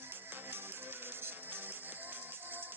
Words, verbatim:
(no speech)